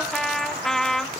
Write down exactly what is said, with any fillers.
(no speech)